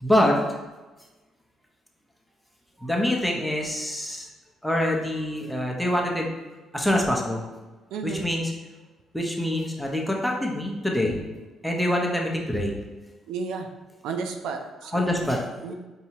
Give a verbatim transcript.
But the main thing is already uh, they wanted it as soon as possible, which Mm-hmm. means which means uh, they contacted me today and they wanted the meeting today Yeah. On the spot. on the spot.